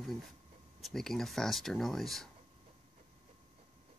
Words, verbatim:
Moving, it's making a faster noise.